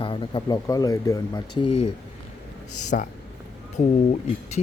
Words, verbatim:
ช้านะครับเราก็เลยเดินมาที่สระพูอีกที่